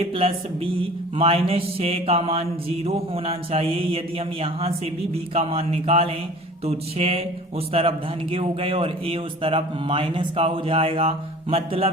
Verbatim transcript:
Plus B minus छः का मान जीरो होना चाहिए। यदि हम यहाँ से भी बी का मान निकालें तो छः उस तरफ धन के हो गए और ए उस तरफ माइनस का हो जाएगा। मतलब